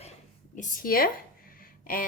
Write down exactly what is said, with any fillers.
is here, and